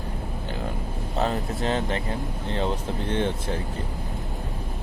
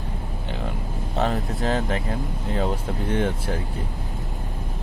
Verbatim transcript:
এখন পার হইতে চায়, দেখেন এই অবস্থা ভিজে যাচ্ছে আর কি।